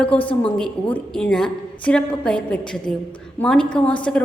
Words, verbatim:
சிவகோசமங்கை ஊர் என சிறப்பு பெயர் பெற்றது. மாணிக்க வாசகர்